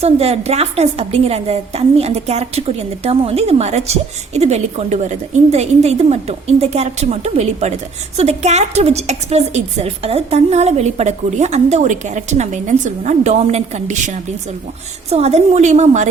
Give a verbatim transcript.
So இந்த டிராஃப்ட்னஸ் அப்படிங்கிற அந்த தன்மை, அந்த கேரக்டருக்குரிய அந்த டேர்மை வந்து இது மறைச்சு இது வெளிக்கொண்டு வருது. இந்த இந்த இது மட்டும் இந்த கேரக்டர் மட்டும் வெளிப்படுது. So the character which express it self, அதாவது தன்னால் வெளிப்படக்கூடிய அந்த ஒரு கேரக்டர் நம்ம என்னன்னு சொல்லுவோம்னா டாமினன்ட் கண்டிஷன் அப்படின்னு சொல்லுவோம். ஸோ அதன் மூலியமா மறை